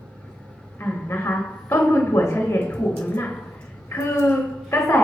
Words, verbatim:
อ่ะนะคะต้นทุนถั่วเฉลี่ยถูกน้ำหนักคือกระแส